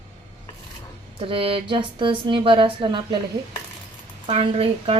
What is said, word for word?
तर जास्तच निबार असलं ना आपल्याला हे पांढरं हे काढ